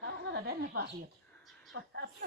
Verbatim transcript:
Dağlara beni bakıyor.